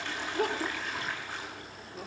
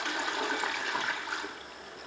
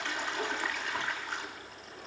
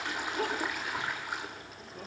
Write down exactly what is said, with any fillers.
(no speech)